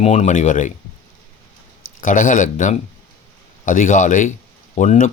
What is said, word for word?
மூணு மணி வரை. கடக லக்னம் அதிகாலை ஒன்று